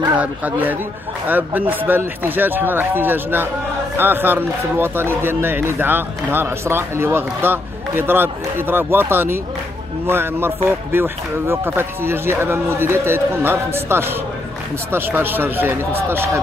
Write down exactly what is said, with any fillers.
من هذه القضيه هذه. بالنسبه للاحتجاج، حنا راه احتجاجنا اخر المكتب الوطني ديالنا يعني دعا نهار عشرة اللي هو غدا اضراب اضراب وطني مرفوق بوقفات احتجاجيه امام المديريه، تكون نهار خمسطاش خمسطاش في هذا الشهر الجاي يعني خمسطاش